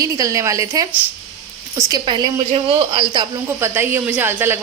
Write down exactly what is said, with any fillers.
निकलने वाले थे। उसके पहले मुझे वो अलता, आप लोगों को पता ही है मुझे अलता लगवा